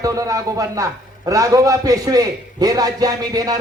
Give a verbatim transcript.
राघोबांना राघोबा पेशवे हे राज्य आम्ही देणार